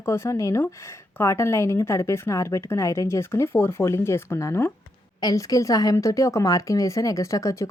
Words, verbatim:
కోసం నేను cotton lining తడిపేసుకుని ఆరబెట్టుకుని iron చేసుకుని ఫోర్ ఫోల్డింగ్ చేసుకున్నాను. ఎల్ స్కేల్ సహాయంతో ఒక మార్కింగ్ వేసాను. ఎగస్ట్రా ఖర్చు